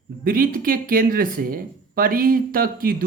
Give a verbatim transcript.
वृत्त के केंद्र से परिधि तक की